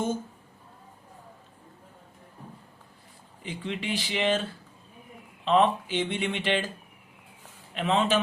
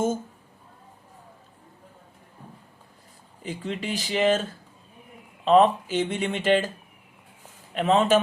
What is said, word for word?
equity share of A B Limited, amount